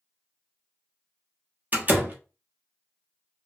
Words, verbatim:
(no speech)